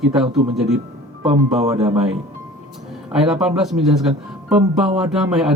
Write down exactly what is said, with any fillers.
kita untuk menjadi pembawa damai. Ayat delapan belas menjelaskan, pembawa damai